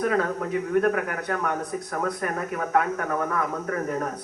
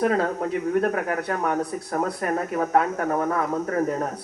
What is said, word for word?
विसरणं म्हणजे विविध प्रकारच्या मानसिक समस्यांना किंवा ताणतणावांना आमंत्रण देणं.